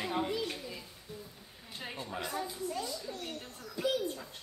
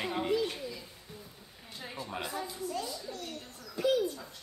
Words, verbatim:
Guck mal.